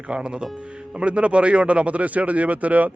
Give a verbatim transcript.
കാണുന്നത്. നമ്മൾ ഇന്നലെ പറയുകയുണ്ടല്ലോ, മദ്രസയുടെ ജീവിതത്തിൽ